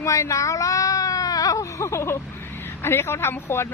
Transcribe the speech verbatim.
ไม่หนาวแล้วอันนี้เขาทำครัว